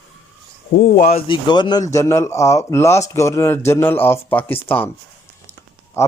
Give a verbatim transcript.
Who was the Governor General of last Governor General of Pakistan?